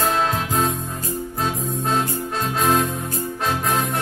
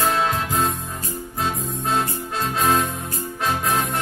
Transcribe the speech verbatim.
(no speech)